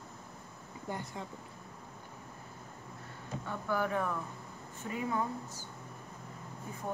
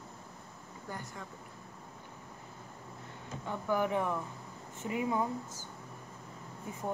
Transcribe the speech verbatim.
That's happened. About uh, three months before